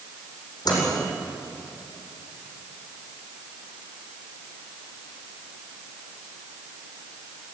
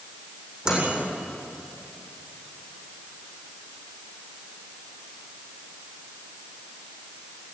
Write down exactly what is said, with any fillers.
(no speech)